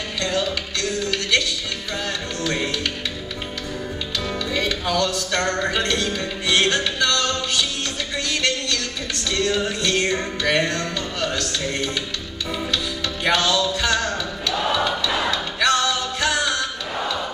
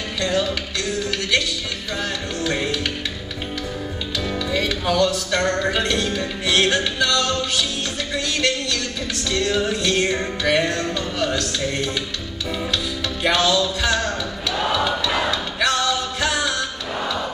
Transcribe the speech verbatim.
help do the dishes right away. It all starts leaving, even though she's a grieving, you can still hear Grandma say, y'all come.